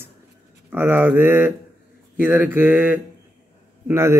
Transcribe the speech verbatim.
அதாவது இதற்கு என்னது